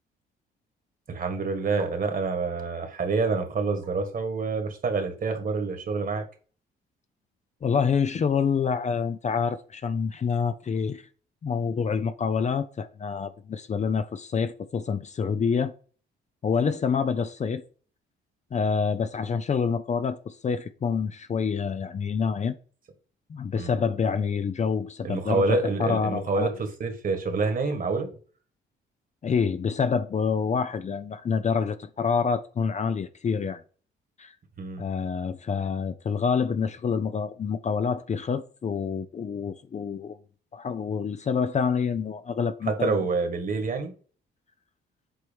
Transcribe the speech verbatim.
الحمد لله. لا انا حاليا انا مخلص دراسة وبشتغل. انت ايه اخبار الشغل معاك؟ والله الشغل ع- أنت عارف عشان إحنا في موضوع المقاولات. إحنا بالنسبة لنا في الصيف خصوصا بالسعودية، هو لسه ما بدأ الصيف. آه، بس عشان شغل المقاولات في الصيف يكون شوية يعني نايم مم. بسبب يعني الجو، بسبب درجة المقاولات ال- ال- الحرارة المقاولات في وهذا. الصيف شغلها نايم معقولة؟ إيه، بسبب واحد لأن إحنا درجة الحرارة تكون عالية كثير يعني. مم. آه، ففي الغالب أن شغل المغ- المقاولات بيخف و... و... و... والسبب الثاني أنه أغلب حتى المقاولات. لو بالليل يعني؟